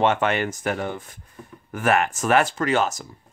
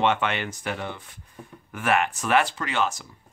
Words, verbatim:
Wi-Fi instead of that. So that's pretty awesome.